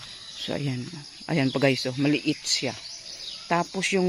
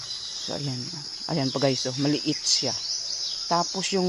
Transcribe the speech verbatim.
So ayan. Ayan pa guys, oh, maliit siya. Tapos yung